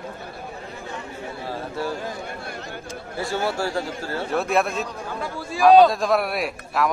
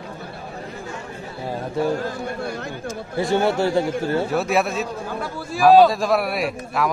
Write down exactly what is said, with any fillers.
বেশি মত হইতা করতে যদি হাতে জিত মামা যেতে পারে রে